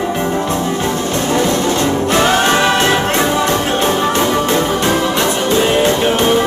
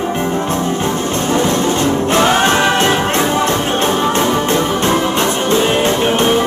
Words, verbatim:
(no speech)